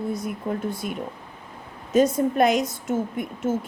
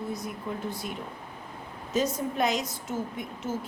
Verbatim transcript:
is equal to zero. This implies two p two